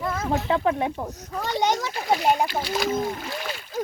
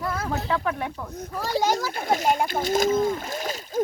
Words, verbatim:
मोठा पडलाय पाऊस. हो लय मोठा पडलाय पाऊस.